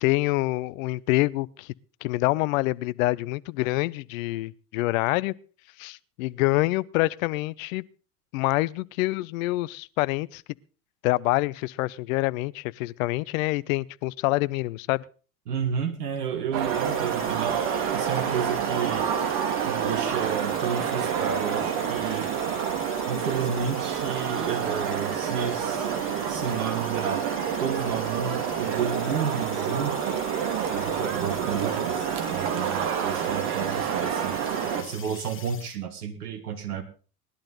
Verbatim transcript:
tenho um emprego que, que me dá uma maleabilidade muito grande de, de horário e ganho praticamente mais do que os meus parentes que trabalham, se esforçam diariamente, eh, fisicamente, né? E tem tipo um salário mínimo, sabe? Uhum. É, eu, eu, eu entendo também. Isso é uma coisa que me deixa todo frustrado. Eu acho que, infelizmente, é, se, se nós mirar, todos nós vamos evoluir muito, essa evolução contínua, sempre continuar